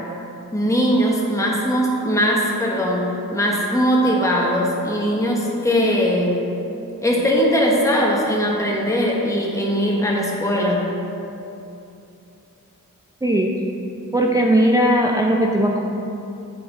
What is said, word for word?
niños más, más, perdón, más motivados y niños que estén interesados en aprender y en ir a la escuela. Sí, porque mira a lo que te iba a comentar.